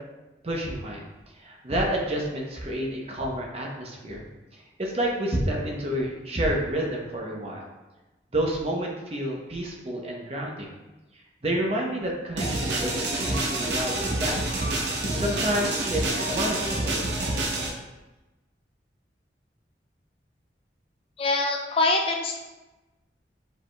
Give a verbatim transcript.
pushing mind. That adjustments create a calmer atmosphere. It's like we step into a shared rhythm for a while. Those moments feel peaceful and grounding. They remind me that connection doesn't need to be loud and fast. Sometimes it's quiet. Well, quiet and